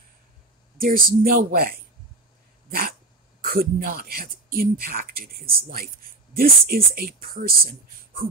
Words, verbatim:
There's no way that could not have impacted his life. This is a person who